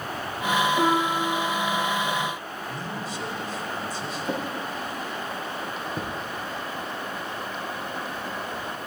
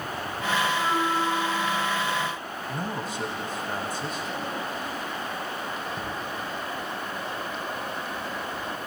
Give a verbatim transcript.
No, said Miss Frances.